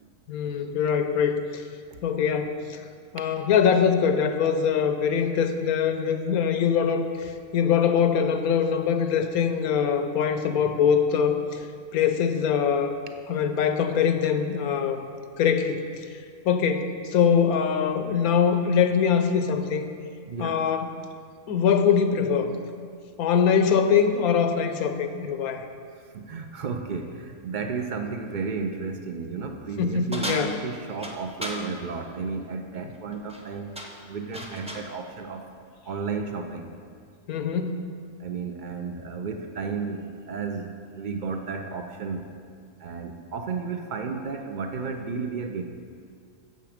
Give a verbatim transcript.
Mm, right, right. Okay, yeah. Uh, yeah, that was good. That was uh, very interesting. Uh, with, uh, you brought up, you brought about a number, number of interesting uh, points about both uh, places. Uh, I mean, by comparing them uh, correctly. Okay, so uh, now let me ask you something. Yeah. Uh, what would you prefer, online shopping or offline shopping, and why? Okay, that is something very interesting. You know, previously we Yeah. used to shop offline a lot. I mean, at that point of time, we didn't have that option of online shopping. Mm-hmm. I mean, and uh, with time, as we got that option, and often you will find that whatever deal we are getting,